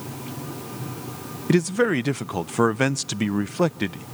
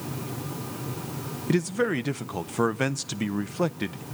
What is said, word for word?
It is very difficult for events to be reflected